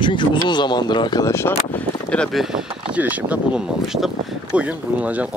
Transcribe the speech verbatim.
Çünkü uzun zamandır arkadaşlar yine bir girişimde bulunmamıştım. Bugün bulunacağım.